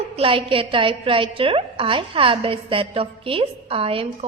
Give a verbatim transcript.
Like a typewriter, I have a set of keys. I am